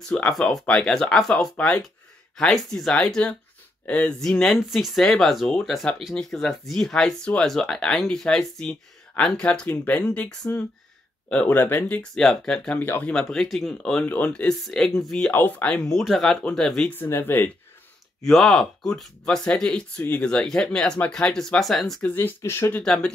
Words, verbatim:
zu Affe auf Bike. Also Affe auf Bike heißt die Seite, äh, sie nennt sich selber so, das habe ich nicht gesagt, sie heißt so, also eigentlich heißt sie Ann-Kathrin Bendixen äh, oder Bendix, ja, kann, kann mich auch jemand berichtigen, und, und ist irgendwie auf einem Motorrad unterwegs in der Welt. Ja, gut, was hätte ich zu ihr gesagt? Ich hätte mir erstmal kaltes Wasser ins Gesicht geschüttet, damit